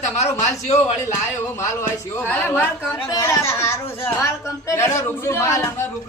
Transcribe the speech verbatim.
તમારો માલ સીઓ વાળી લાયો માલ હોય સીઓ માલ કમ્પ્લીટ માલ કમ્પ્લીટ માલ